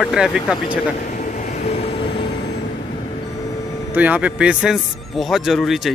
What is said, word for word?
Traffic था पीछे तक। तो यहाँ पे पेशेंस बहुत ज़रूरी चाहिए।